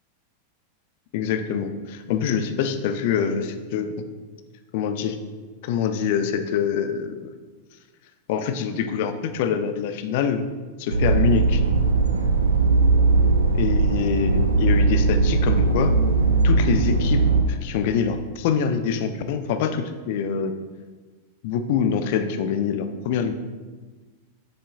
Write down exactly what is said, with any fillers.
Exactement. En plus, je sais pas si tu as vu euh, cette, euh, comment on dit, comment on dit, euh, cette, euh, en fait, ils ont découvert un truc, tu vois, la, la- la finale se fait à Munich. Et il y a eu des statistiques comme quoi toutes les équipes qui ont gagné leur première Ligue des Champions, enfin pas toutes, mais euh, beaucoup d'entre elles qui ont gagné leur première Ligue